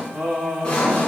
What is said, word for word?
(no speech)